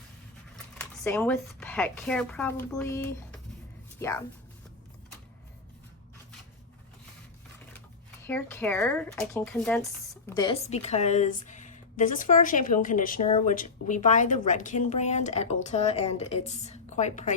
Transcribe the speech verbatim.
Same with pet care probably. Yeah. Hair care, I can condense this because this is for our shampoo and conditioner, which we buy the Redken brand at Ulta, and it's quite pricey.